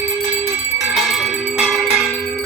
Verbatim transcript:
(no speech)